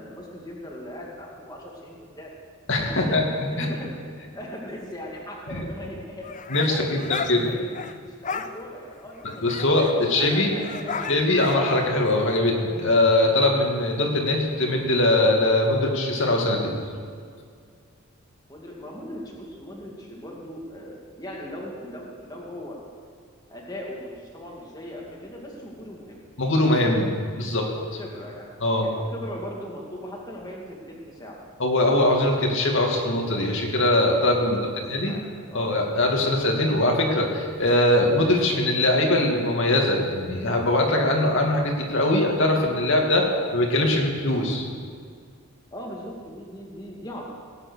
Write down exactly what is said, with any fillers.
الأستاذ يفضل اللي قاعد فوق عشر سنين قدام بس يعني حق نفسك انت كده. بس هو تشافي تشافي عمل حركه حلوه قوي عجبتني. آه طلب من اداره النادي تمد لمودريتش سنه او سنتين. مودريتش ما مودريتش بص مودريتش برضه يعني لو لو لو هو اداؤه مش طبعا مش زي قبل كده بس وجوده مهم. وجوده مهم بالظبط. اه الخبره برضه مطلوبه حتى لو هينزل تلت ساعه. هو هو عاوزين كده تشافي عاوز في النقطه دي عشان كده طلب من النادي اه قعدوا سنه سنتين. وعلى فكره آه مودريتش من اللعيبه المميزه يعني هبعت لك عنه عنه حاجات كتير قوي هتعرف ان اللاعب ده ما بيتكلمش في فلوس. اه بالظبط دي دي دي عبط